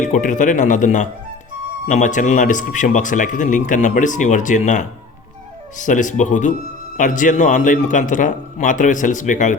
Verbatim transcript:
ಕೊಟ್ಟಿರ್ತಾರೆ. ನಾನು ಅದನ್ನು ನಮ್ಮ ಚಾನಲ್ನ ಡಿಸ್ಕ್ರಿಪ್ಷನ್ ಬಾಕ್ಸಲ್ಲಿ ಹಾಕಿದ್ದೀನಿ. ಲಿಂಕನ್ನು ಬಳಸಿ ನೀವು ಅರ್ಜಿಯನ್ನು ಸಲ್ಲಿಸಬಹುದು. ಅರ್ಜಿಯನ್ನು ಆನ್ಲೈನ್ ಮುಖಾಂತರ ಮಾತ್ರವೇ ಸಲ್ಲಿಸಬೇಕಾಗುತ್ತೆ.